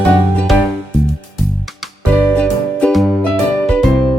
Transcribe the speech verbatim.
(no speech)